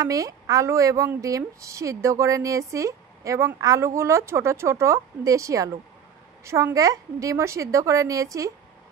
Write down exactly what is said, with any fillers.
আমি আলু এবং ডিম সিদ্ধ করে নিয়েছি এবং আলুগুলো ছোট ছোট দেশি আলু, সঙ্গে ডিমও সিদ্ধ করে নিয়েছি।